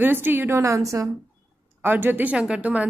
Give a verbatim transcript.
वृष्टि, you don't answer. और ज्योति शंकर तुम